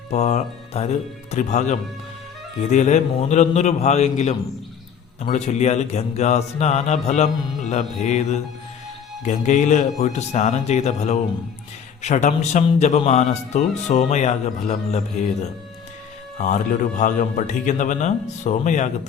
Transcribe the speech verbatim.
അപ്പോൾ അതായത് ത്രിഭാഗം ഗീതയിലെ മൂന്നിലൊന്നൊരു ഭാഗമെങ്കിലും നമ്മൾ ചൊല്ലിയാൽ ഗംഗാ സ്നാനഫലം ലഭേത്, ഗംഗയിൽ പോയിട്ട് സ്നാനം ചെയ്ത ഫലവും ഷഡംശം ജപമാനസ്തു സോമയാഗഫലം ലഭേത്, ആറിലൊരു ഭാഗം പഠിക്കുന്നവന് സോമയാഗത്തിൽ